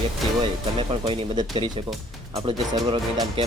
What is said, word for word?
વ્યક્તિ હોય તમે પણ કોઈની મદદ કરી શકો. આપણું જે સર્વરોગ નિદાન કેમ્પ